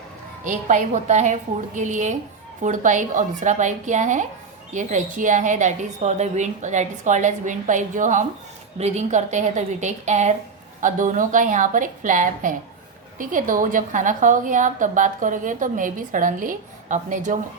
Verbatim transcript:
एक पाइप होता है फूड के लिए, फूड पाइप, और दूसरा पाइप क्या है, ये ट्रेचिया है, that is for the wind, that is called as wind pipe, जो हम ब्रीदिंग करते हैं तो वी टेक एयर, और दोनों का यहाँ पर एक फ्लैप है, ठीक है। तो जब खाना खाओगे आप तब बात करोगे तो मे बी सडनली अपने जो